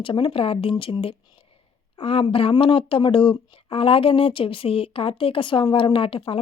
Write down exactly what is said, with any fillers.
చమని ప్రార్థించింది. ఆ బ్రాహ్మణోత్తముడు అలాగనే చేసి కార్తీక సోమవారం నాటి ఫలం